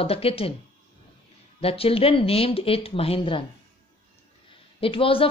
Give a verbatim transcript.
the kitten. The children named it Mahendran. It was a